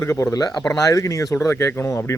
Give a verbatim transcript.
இருக்க போகிறதில்ல. அப்புறம் நான் எதுக்கு நீங்கள் சொல்கிறத கேட்கணும் அப்படின்னு